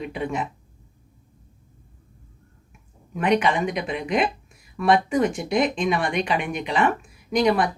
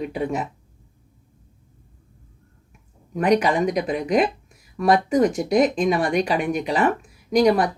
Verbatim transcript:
விட்டுருங்க. இந்த மாதிரி கலந்துட்ட பிறகு மத்து வச்சுட்டு இந்த மாதிரி கடைஞ்சிக்கலாம். நீங்கள் மத்